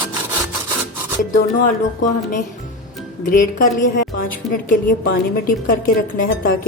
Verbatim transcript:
दोनों आलू को हमने ग्रेट कर लिया है। पाँच मिनट के लिए पानी में डिप करके रखना है ताकि